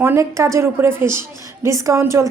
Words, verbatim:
অনেক কাজের উপরে ফেস ডিসকাউন্ট চলছে।